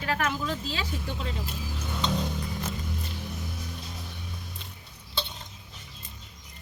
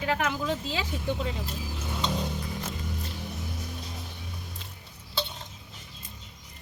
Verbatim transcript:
রাখা আমগুলো দিয়ে সিদ্ধ করে নেব।